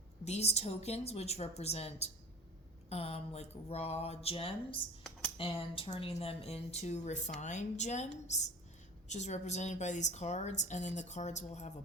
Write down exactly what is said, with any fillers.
these tokens, which represent um, like raw gems, and turning them into refined gems, which is represented by these cards, and then the cards will have a